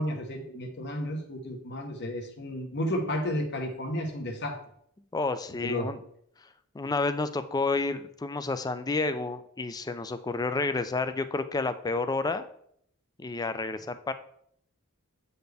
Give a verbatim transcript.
hace quinientos años, últimos comandos, es un, mucho parte de California es un desastre. Oh, sí. Pero, una vez nos tocó ir, fuimos a San Diego y se nos ocurrió regresar, yo creo que a la peor hora y a regresar para